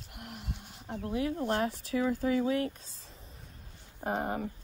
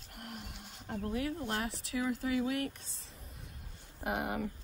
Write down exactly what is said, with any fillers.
I believe the last two or three weeks. Um,